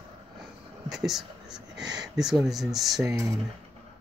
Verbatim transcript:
This this one is insane.